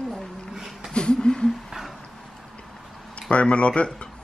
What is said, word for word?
Very melodic.